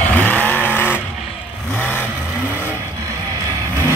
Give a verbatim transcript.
(no speech)